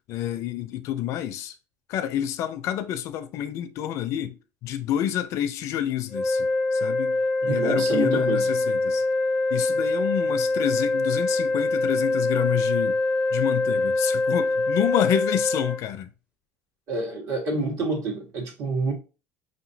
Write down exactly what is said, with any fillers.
é, e, e tudo mais, cara, eles estavam, cada pessoa estava comendo em torno ali de dois a três tijolinhos desse, sabe? E era o Nossa, que é ia muita na- nas coisa. receitas. Isso daí é umas trezentas, duzentos e cinquenta, trezentas gramas de, de manteiga, sacou? Numa refeição, cara. É, é, é muita manteiga. É tipo muito.